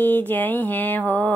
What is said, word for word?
जय हो।